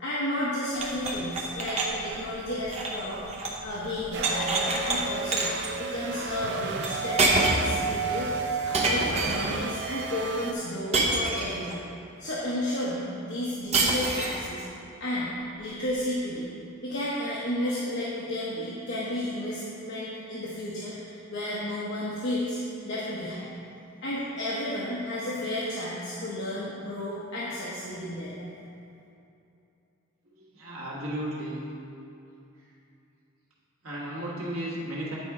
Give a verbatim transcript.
And not just new things like the technology has uh, uh, being applied, I think also it becomes a bridge that connects people, new companies, and opens doors for everyone. So, in short, these digital access and literacy today, we can uh, invest like we can be can be investment in the future where no one feels left behind, and everyone has a fair chance to learn, grow, and succeed in their life. Yeah, absolutely. And one more thing is many